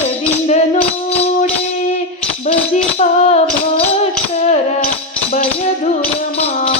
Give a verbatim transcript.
ದಿಂದ ನೋಡೆ ಬಜಿಪ ಭಕ್ತರ ಭಯ ದೂರ